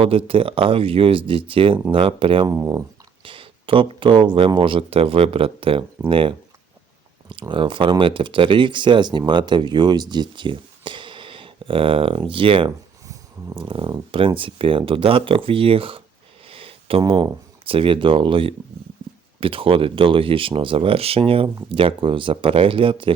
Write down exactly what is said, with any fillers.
а в ю ес ді ті напряму. Тобто ви можете вибрати не фармити в Ті Ар Ікс, а знімати в ю ес ді ті. Є, в принципі, додаток в їх, тому це відео підходить до логічного завершення. Дякую за перегляд.